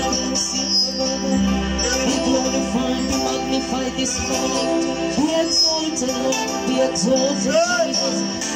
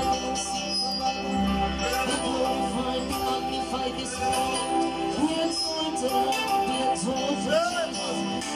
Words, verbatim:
This morning, we exalt the Lord, we exalt the